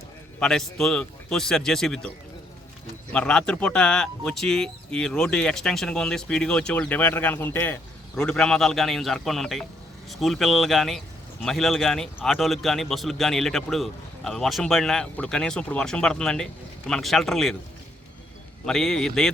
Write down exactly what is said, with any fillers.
పడేసి తో తోసేసారు జేసీబీతో. మరి రాత్రిపూట వచ్చి ఈ రోడ్డు ఎక్స్టెన్షన్గా ఉంది, స్పీడ్గా వచ్చేవాళ్ళు డివైడర్ కనుకుంటే రోడ్డు ప్రమాదాలు కానీ ఏం జరగకుండా ఉంటాయి. స్కూల్ పిల్లలు కానీ మహిళలు కానీ ఆటోలకు కానీ బస్సులకు కానీ వెళ్ళేటప్పుడు వర్షం పడినా, ఇప్పుడు కనీసం ఇప్పుడు వర్షం పడుతుందండి, ఇప్పుడు మనకు షెల్టర్ లేదు. మరి